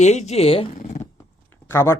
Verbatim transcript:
এই যে খাবারটা